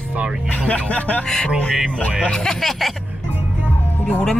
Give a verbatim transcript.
Sorry, 이거 프로게이머예요. 우리 오랜만에